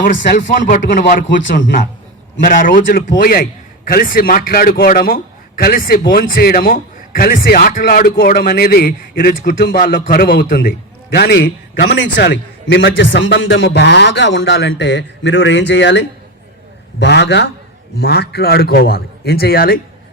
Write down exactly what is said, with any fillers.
ఎవరు cell phone పట్టుకుని వారు కూర్చుంటున్నారు. మరి ఆ రోజులు పోయాయి. కలిసి మాట్లాడుకోవడము, కలిసి భోంచేయడము, కలిసి ఆటలాడుకోవడం అనేది ఈరోజు కుటుంబాల్లో కరువు అవుతుంది. కానీ గమనించాలి, మీ మధ్య సంబంధము బాగా ఉండాలంటే మీరు ఏం చేయాలి? బాగా మాట్లాడుకోవాలి. ఏం చేయాలి?